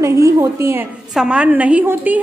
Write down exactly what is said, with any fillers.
नहीं होती हैं, समान नहीं होती हैं।